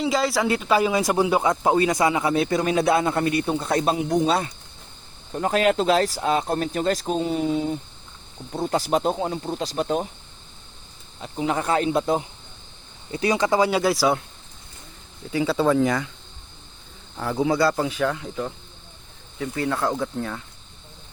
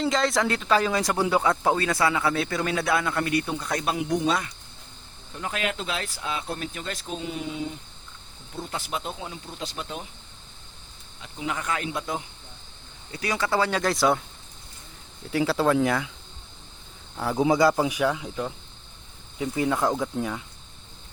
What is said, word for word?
Guys, andito tayo ngayon sa bundok at pauwi na sana kami, pero may nadaanan kami ditong kakaibang bunga. So ano kaya na to guys? Uh, comment nyo guys kung, kung prutas ba to, kung anong prutas ba to, at kung nakakain ba to. Ito yung katawan niya guys, oh. Ito yung katawan niya. Uh, gumagapang siya, ito. Ito yung pinakaugat niya.